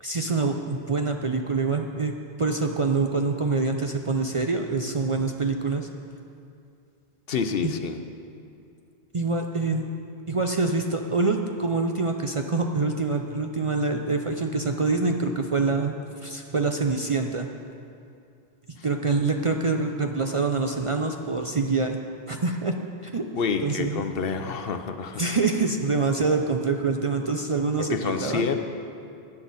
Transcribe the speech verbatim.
Sí, es una buena película igual. Eh, por eso cuando, cuando un comediante se pone serio, eh, son buenas películas. Sí, sí, Y, sí. igual, eh, igual si has visto, o el ult- como la última que sacó, la última, la última li- live action que sacó Disney, creo que fue la, fue la Cenicienta. Y creo que, le, creo que reemplazaron a los enanos por C G I. Uy, qué Entonces, complejo. es demasiado complejo el tema. Entonces algunos se Porque son quejaban. siete.